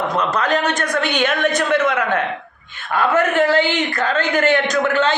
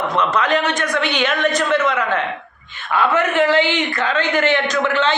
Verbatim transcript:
பாலியங்க சபைக்கு ஏழு லட்சம் பேர் வராங்க. அவர்களை கரை திரையற்றவர்களாய்